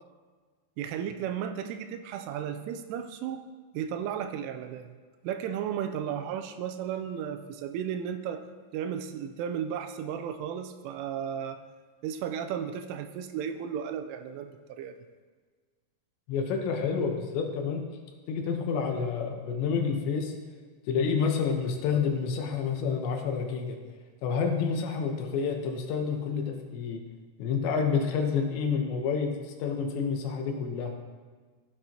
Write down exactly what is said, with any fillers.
يخليك لما انت تيجي تبحث على الفيس نفسه يطلع لك الاعلانات، لكن هو ما يطلعهاش مثلا في سبيل ان انت تعمل تعمل بحث بره خالص، ف إذ فجأة بتفتح الفيس تلاقيه كله قلب اعلانات بالطريقه دي. هي فكرة حلوة، بالذات كمان تيجي تدخل على برنامج الفيس تلاقيه مثلا مستخدم مساحة مثلا عشرة جيجا. طب هل دي مساحة منطقية؟ انت مستخدم كل ده في ايه؟ يعني انت قاعد بتخزن ايه من موبايل تستخدم فيه المساحة دي كلها؟